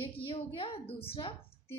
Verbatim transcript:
एक ये हो गया, दूसरा